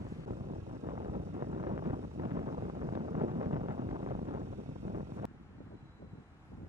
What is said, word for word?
(no speech)